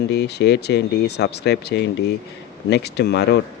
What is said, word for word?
Share చేయండి, subscribe చేయండి. Next మరో